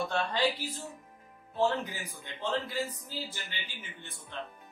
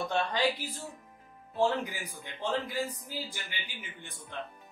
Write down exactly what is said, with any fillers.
होता है कि जो पॉलन ग्रेन्स होते हैं, पॉलन ग्रेन्स में जनरेटिव न्यूक्लियस होता है।